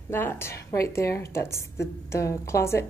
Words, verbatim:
That right there, that's the, the closet.